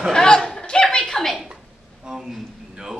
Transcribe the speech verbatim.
Uh, can we come in? Um, no.